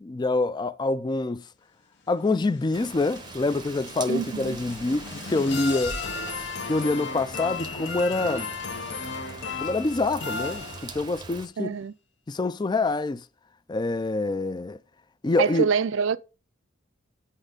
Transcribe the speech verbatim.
de alguns, alguns gibis, né? Lembra que eu já te falei que era gibi, que eu lia, que eu lia no passado, e como era, como era bizarro, né? Porque tem algumas coisas que, uhum. que são surreais. É... E, Aí tu e... lembrou